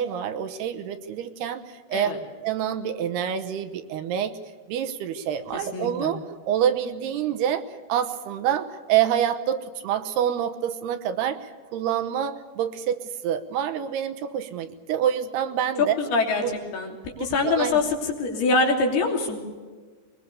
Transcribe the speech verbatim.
var. O şey üretilirken, eee, Evet. harcanan bir enerji, bir emek, bir sürü şey var. Kesinlikle. Onu olabildiğince aslında, eee, hayatta tutmak, son noktasına kadar kullanma bakış açısı var ve bu benim çok hoşuma gitti. O yüzden ben Çok de güzel bu gerçekten. Peki sen de burada mesela aynı sık sık ziyaret ediyor musun?